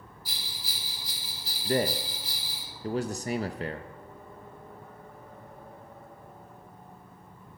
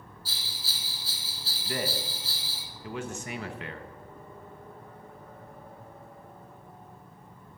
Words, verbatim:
Today, it was the same affair.